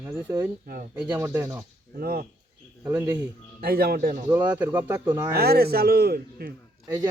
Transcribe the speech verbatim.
নাজিস ওই এই যে আমার দেন নো চলেন দেখি এই যে আমার দেন জোলা তের গপ থাকতো না আরে চালুন